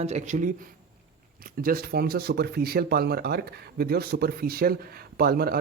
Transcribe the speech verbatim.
actually just forms a superficial palmar arc with your superficial palmar arc